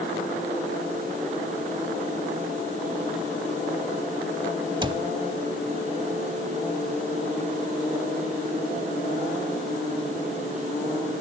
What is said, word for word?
(no speech)